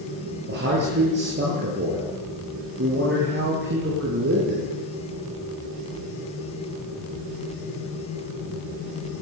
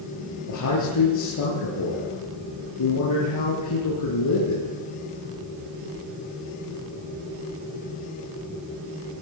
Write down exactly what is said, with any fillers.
The high street stunk of oil. We wondered how people could live in it.